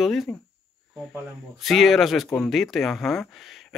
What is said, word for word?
Dicen. Como para la emboscada. Sí, era su escondite, ajá.